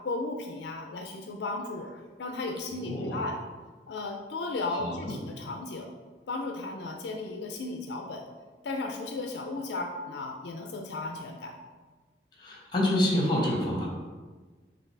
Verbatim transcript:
或物品呀来寻求帮助，让他有心理预案。呃，多聊具体的场景，帮助他呢建立一个心理脚本，带上熟悉的小物件儿呢，也能增强安全感。安全信号这个方法